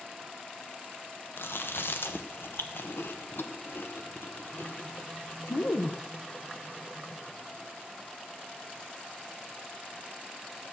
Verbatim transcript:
Mm.